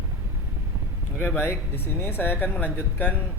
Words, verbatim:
Oke, baik. Di sini saya akan melanjutkan